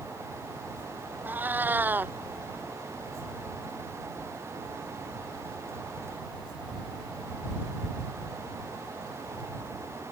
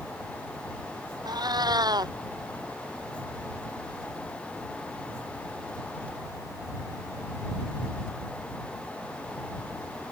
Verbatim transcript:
(no speech)